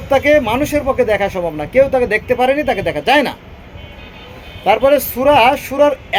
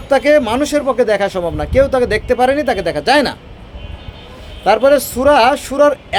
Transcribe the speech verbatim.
তাকে মানুষের পক্ষে দেখা সম্ভব না, কেউ তাকে দেখতে পারেনি, তাকে দেখা যায় না। তারপরে সূরা শুরার